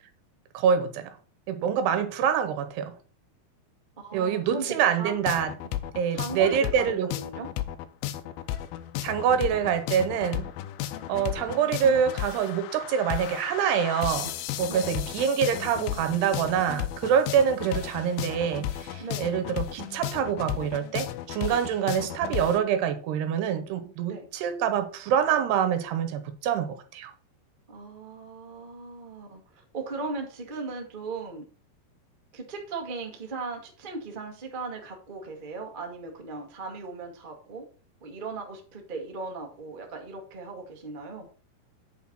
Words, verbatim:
거의 못 자요. 이 뭔가 마음이 불안한 것 같아요. 여기 아 그럼 되게 '놓치면 안 장 된다.' 예. 내릴 장거리를 때를 놓 가시면요? 장거리를 갈 때는 어 장거리를 가서 이제 목적지가 만약에 하나예요. 뭐 그래서 이 비행기를 타고 간다거나 그럴 때는 그래도 자는데 네. 예를 들어 기차 타고 가고 이럴 때 중간중간에 스톱이 여러 개가 있고 이러면은 좀 네. 놓칠까 봐 불안한 마음에 잠을 잘 못 자는 것 같아요. 아. 어 그러면 지금은 좀 규칙적인 기상 취침 기상 시간을 갖고 계세요? 아니면 그냥 잠이 오면 자고 뭐 일어나고 싶을 때 일어나고 약간 이렇게 하고 계시나요?